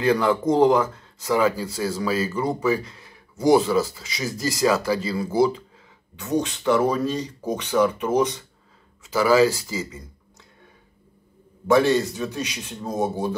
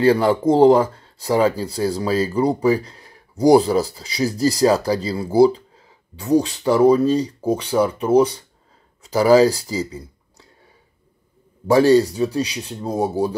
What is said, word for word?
Лена Акулова, соратница из моей группы, возраст шестьдесят один год, двухсторонний коксартроз, вторая степень. Болеет с две тысячи седьмого года.